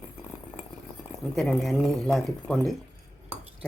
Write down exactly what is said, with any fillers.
అంతేనండి, అన్నీ ఇలా తిప్పుకోండి.